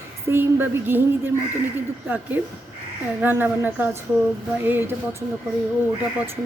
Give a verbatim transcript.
সেইমভাবে গৃহিণীদের মতনই কিন্তু তাকে রান্নাবান্নার কাজ হোক বা এ এটা পছন্দ করে ও ওটা পছন্দ